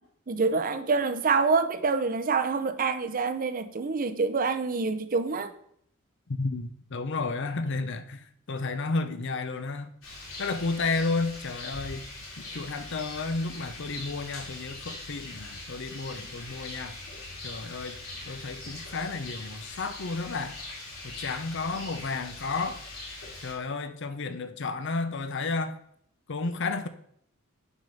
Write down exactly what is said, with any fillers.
Dự trữ đồ ăn cho lần sau á, biết đâu rồi lần sau lại không được ăn thì sao, nên là chúng dự trữ đồ ăn nhiều cho chúng á. Đúng rồi á, nên là tôi thấy nó hơi bị nhạy luôn á, rất là cute luôn, trời ơi. Chuột Hunter á, lúc mà tôi đi mua nha, tôi nhớ cốt phim là tôi đi mua để tôi mua nha, trời ơi, tôi thấy cũng khá là nhiều màu sắc luôn đó bạn, màu trắng có, màu vàng có, trời ơi, trong việc lựa chọn á, tôi thấy uh, cũng khá là